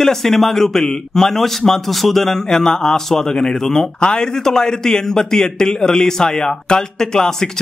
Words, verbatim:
ചില സിനിമാ ഗ്രൂപ്പിൽ മനോജ് മധുസൂദനൻ എന്ന ആസ്വാദകൻ എഴുതുന്നു. ആയിരത്തി തൊള്ളായിരത്തി എൺപത്തി എട്ടിൽ റിലീസായ കൾട്ട് ക്ലാസിക്